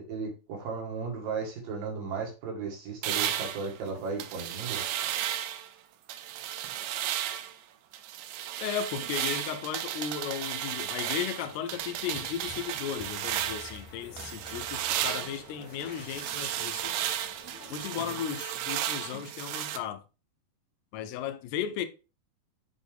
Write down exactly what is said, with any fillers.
ele, conforme o mundo vai se tornando mais progressista, a Igreja Católica ela vai expandindo? É, porque a Igreja Católica, o, o, a Igreja Católica tem perdido seguidores, eu vou dizer assim, tem se visto que cada vez tem menos gente nas missas. Muito embora nos últimos anos tenha aumentado. Mas ela veio pe